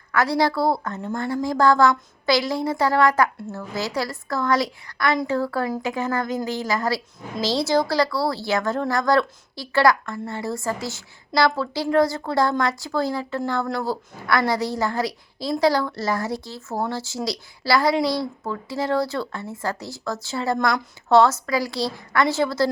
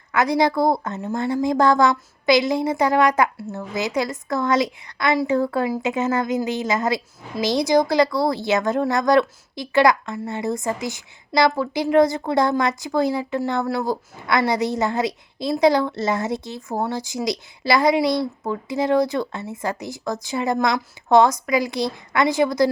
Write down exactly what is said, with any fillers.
అది నాకు అనుమానమే బావా. పెళ్ళైన తర్వాత నువ్వే తెలుసుకోవాలి అంటూ కొంటెగా నవ్వింది లహరి. నీ జోకులకు ఎవరు నవ్వరు ఇక్కడ అన్నాడు సతీష్. నా పుట్టినరోజు కూడా మర్చిపోయినట్టున్నావు నువ్వు అన్నది లహరి. ఇంతలో లహరికి ఫోన్ వచ్చింది. లహరిని పుట్టినరోజు అని సతీష్ వచ్చాడమ్మా హాస్పిటల్కి అని చెబుతున్నా